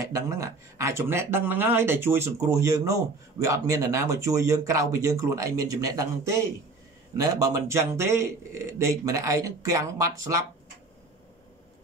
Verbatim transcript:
đăng năng à ai chấm nét đăng năng ấy để chui sừng cua dương nô vì ọt miên là nào mà chui dương cao bị dương luôn ai miên chấm nét đăng thế nè bà mình chẳng thế để mà ai nó càng bắt slap